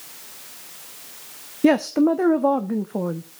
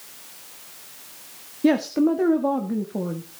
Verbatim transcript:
Yes, the mother of Ogdenforn.